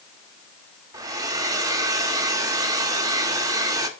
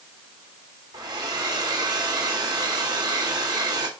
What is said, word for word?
(no speech)